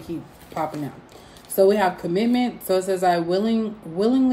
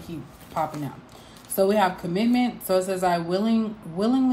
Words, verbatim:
keep popping out. So we have commitment. So it says I willing willingly